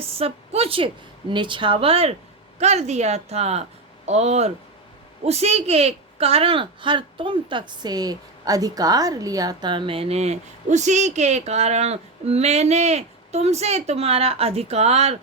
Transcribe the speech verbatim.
सब कुछ निछावर कर दिया था और उसी के कारण हर तुम तक से अधिकार लिया था मैंने। उसी के कारण मैंने तुमसे तुम्हारा अधिकार